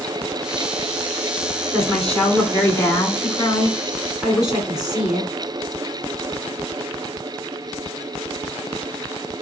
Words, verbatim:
Does my show look very bad? He cried. I wish I could see it.